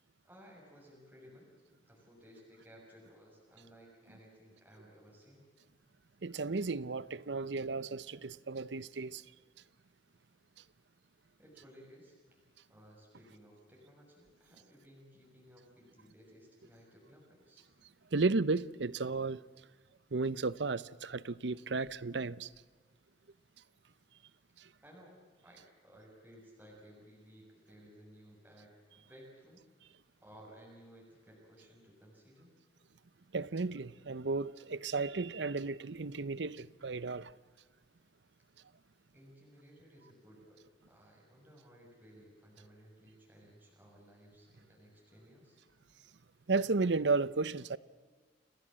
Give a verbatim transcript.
Ah, it was incredible. The footage they captured was unlike anything I've ever seen. It's amazing what technology allows us to discover these days. It truly is. Uh, speaking of technology, have you been keeping up with the latest A I developments? A little bit, it's all moving so fast, it's hard to keep track sometimes. I know, right? Uh, it feels like every week there is a new tech breakthrough or a new ethical question to consider. Definitely, I'm both excited and a little intimidated by it all. Intimidated is a good word. I wonder how it will fundamentally change our lives in the next ten years. That's a million dollar question.